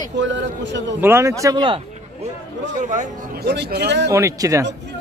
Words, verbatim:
Qo'ylari qo'shadi. Bular necha bular? o'n ikkidan. o'n ikkidan.